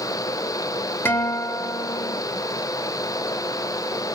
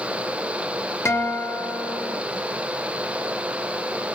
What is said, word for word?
(no speech)